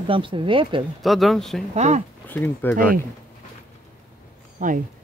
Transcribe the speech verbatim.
Dá pra você ver, Pedro? Tá dando, sim. Tá? Tô conseguindo pegar aí. Aqui. Aí.